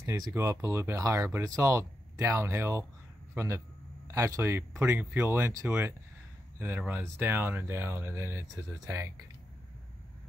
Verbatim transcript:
It needs to go up a little bit higher, but it's all downhill from the actually putting fuel into it, and then it runs down and down and then into the tank.